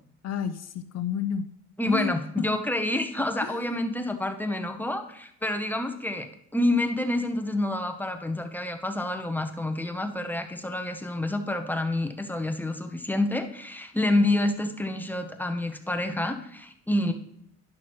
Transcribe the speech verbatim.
Ay, sí, cómo no. Y bueno, yo creí, o sea, obviamente esa parte me enojó, pero digamos que mi mente en ese entonces no daba para pensar que había pasado algo más, como que yo me aferré a que solo había sido un beso, pero para mí eso había sido suficiente. Le envío este screenshot a mi expareja y